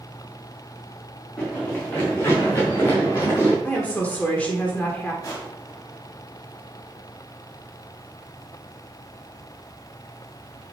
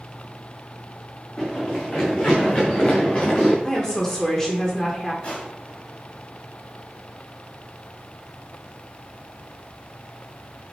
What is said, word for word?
I am so sorry she has not happened.